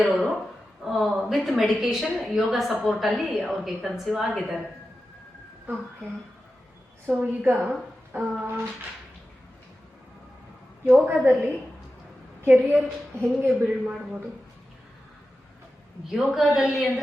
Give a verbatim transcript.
ಅವರು with medication yoga support ಅಲ್ಲಿ ಅವ್ರಿಗೆ ಕನ್ಸೀವ್ ಆಗಿದ್ದಾರೆ. ಓಕೆ, ಸೊ ಈಗ ಯೋಗದಲ್ಲಿ ಕೆರಿಯರ್ ಹೆಂಗೆ ಬಿಲ್ಡ್ ಮಾಡ್ಬೋದು? ಯೋಗದಲ್ಲಿ ಅಂದ್ರೆ